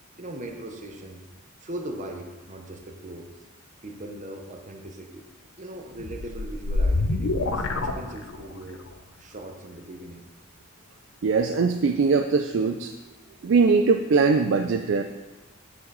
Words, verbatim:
You know, metro stations show the vibe, not just the clothes. People love authenticity. You know, relatable visual identity beats expensive studio shots in the beginning. Yes, and speaking of the shoots, we need to plan budget there.